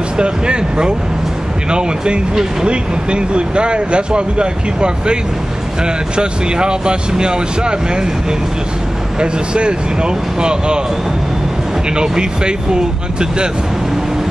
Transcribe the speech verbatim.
Step in, bro. You know, when things look bleak, when things look dire, that's why we gotta keep our faith and uh, trusting Yahweh Shem Yahweh Shai, man, and, and just as it says, you know, uh, uh, you know, be faithful unto death.